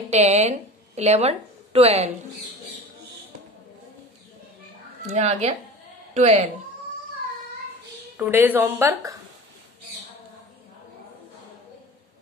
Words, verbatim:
Ten, eleven, twelve, यहाँ आ गया twelve. Today's homework,